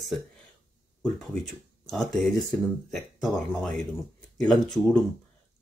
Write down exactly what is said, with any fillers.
ഉത്ഭവിച്ചു. ആ തേജസ്സിന് രക്തവർണ്ണമായിരുന്നു. ഇളം ചൂടും